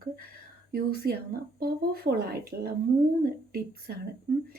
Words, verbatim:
നമുക്ക് യൂസ് ചെയ്യാവുന്ന പവർഫുൾ ആയിട്ടുള്ള മൂന്ന് ടിപ്സാണ്.